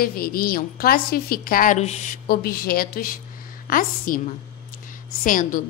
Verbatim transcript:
deveriam classificar os objetos acima, sendo